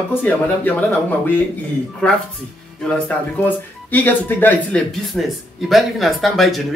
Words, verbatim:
Because your madam, your madam, woman, way he crafty. You understand? Because he gets to take that into a business. He buy even a standby generator.